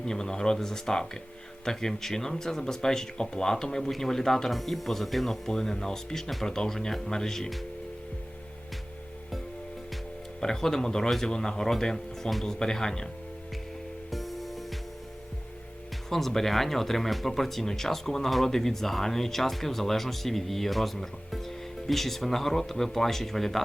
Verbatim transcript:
винагороди за ставки. Таким чином, це забезпечить оплату майбутнім валідаторам і позитивно вплине на успішне продовження мережі. Переходимо до розділу нагороди фонду зберігання. Фонд зберігання отримує пропорційну частку винагороди від загальної частки в залежності від її розміру. Більшість винагород виплачують валідаторам